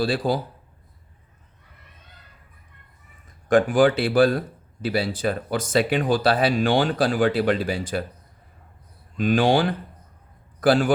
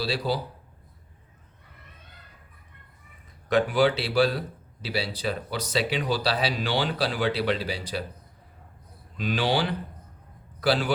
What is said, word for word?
तो देखो convertible debenture और सेकंड होता है non convertible debenture. Non convert